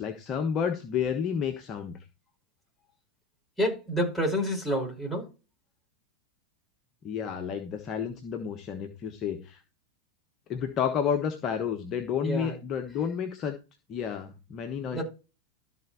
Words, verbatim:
Like some birds barely make sound. Yet the presence is loud, you know. Yeah, like the silence in the motion. If you say, if we talk about the sparrows, they don't Yeah, make they don't make such, yeah, many noise. the